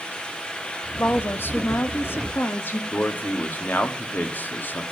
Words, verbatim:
Baldo smiled in surprise. Dorothy was now convinced that something